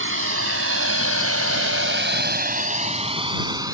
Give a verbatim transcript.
(no speech)